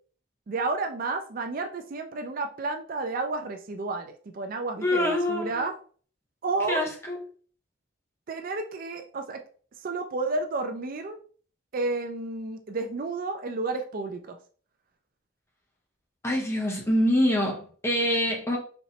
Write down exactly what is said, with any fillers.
de ahora en más, bañarte siempre en una planta de aguas residuales, tipo en aguas, ¿viste? De basura. O ¡qué asco! Tener que, o sea, solo poder dormir en, desnudo en lugares públicos. Ay, Dios mío. Eh, oh,